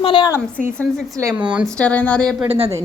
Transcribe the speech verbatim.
Malayalam season സിക്സിലെ monster എന്നറിയപ്പെടുന്നത്